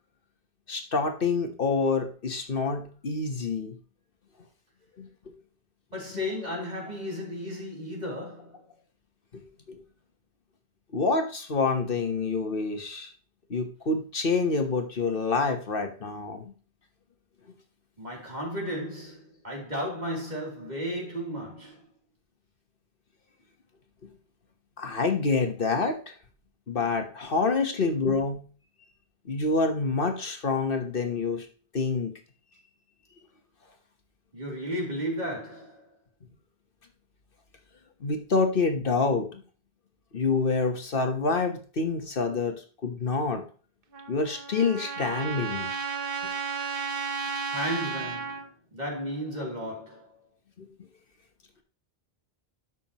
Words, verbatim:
Starting over is not easy. But staying unhappy isn't easy either. What's one thing you wish you could change about your life right now? My confidence, I doubt myself way too much. I get that, but honestly, bro, you are much stronger than you think. You really believe that? Without a doubt, you have survived things others could not. You are still standing. Thanks, man. That means a lot.